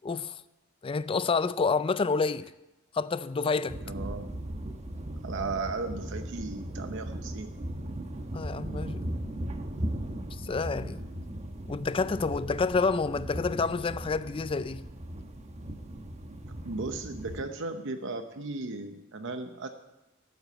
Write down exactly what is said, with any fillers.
اوف. يعني انتوا اصلا عددكم عامة قليل حتى في دفعتك. اه، على عدد دفعتي بتاع مية وخمسين. اه يا عم ماشي. بس آه يعني، والدكاترة، طب والدكاترة بقى، ما هم الدكاترة بيتعاملوا زي ما حاجات جديدة زي دي. بص، الدكاترة بيبقى في أنا